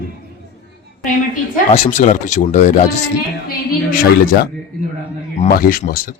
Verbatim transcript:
ആശംസകൾ അർപ്പിച്ചുകൊണ്ട് രാജശ്രീ, ശൈലജ, മഹേഷ് മാസ്റ്റർ.